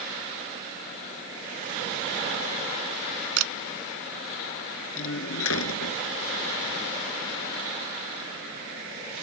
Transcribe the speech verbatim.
mm